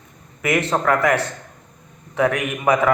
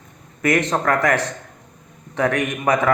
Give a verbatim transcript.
P. Socrates dari empat